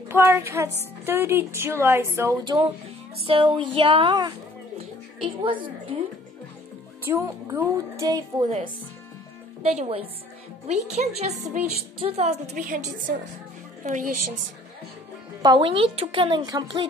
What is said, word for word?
Park had started July, so don't. So yeah, it was good. Don't good day for this. Anyways, we can just reach two thousand three hundred variations, but we need to kind of complete